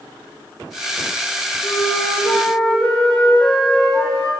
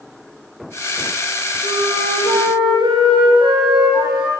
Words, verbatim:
(no speech)